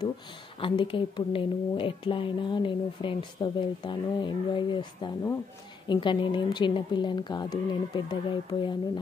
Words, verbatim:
అందుకే ఇప్పుడు నేను ఎట్లా అయినా నేను ఫ్రెండ్స్తో వెళ్తాను, ఎంజాయ్ చేస్తాను. ఇంకా నేనేం చిన్నపిల్లని కాదు, నేను పెద్దగా అయిపోయాను.